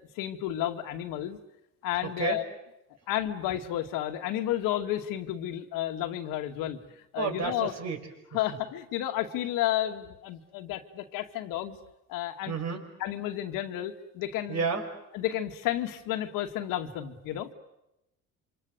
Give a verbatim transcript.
seem to love animals, and uh, Okay. and vice versa. The animals always seem to be uh, loving her as well. Uh, Oh, you that's so know, sweet. you know, I feel uh, uh, that the cats and dogs uh, and Mm-hmm. animals in general, they can Yeah. they can sense when a person loves them. You know.